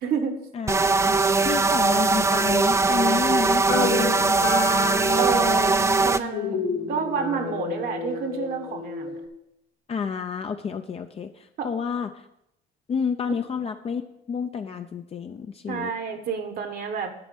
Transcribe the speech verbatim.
À, nó còn là một phần lớn trongเรื่องนี้ก็คือมันก็วัดหมั่นโหมดนี่แหละที่ขึ้นชื่อเรื่องของงานอะอ่าโอเคโอเคโอเคเพราะว่าอืมตอนนี้ความรักไม่มุ่งแต่งงานจริงๆชีใช่วิตจริงตอนเนี้ยแบบ